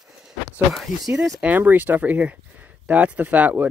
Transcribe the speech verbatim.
So you see this ambery stuff right here? That's the fat wood.